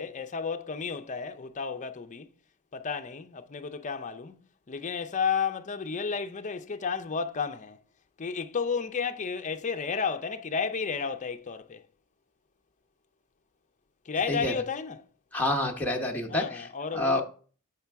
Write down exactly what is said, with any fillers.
ऐसा बहुत कम ही होता है, होता होगा तो भी पता नहीं, अपने को तो क्या मालूम, लेकिन ऐसा मतलब रियल लाइफ में तो इसके चांस बहुत कम हैं कि एक तो वो उनके यहाँ ऐसे रह रहा होता है ना, किराए पे ही रह रहा होता है, एक तौर पे सही कह किराएदारी रहे होता हैं। है ना। हाँ हाँ, किराएदारी होता है। हाँ और वो आ,